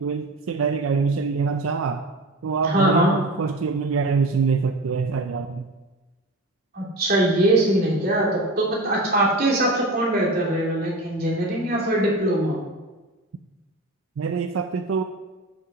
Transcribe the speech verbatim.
Twelfth से direct admission लेना चाहा तो आप हाँ हाँ। फर्स्ट ईयर में भी एडमिशन ले सकते हो, ऐसा है आप। अच्छा ये सीन है क्या? तब तो बता, अच्छा आपके हिसाब से कौन बेहतर रहेगा, लाइक इंजीनियरिंग या फिर डिप्लोमा? मेरे हिसाब से तो